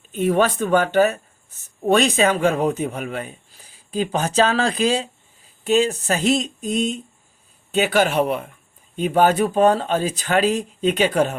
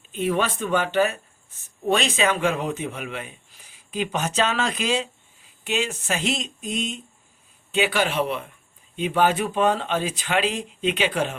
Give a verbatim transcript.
ई वस्तु बाटे वही से हम गर्भवती भल बाई कि पहचाना के के सही ई केकर हवा, ई बाजूपन और ई छड़ी ई केकर हवा।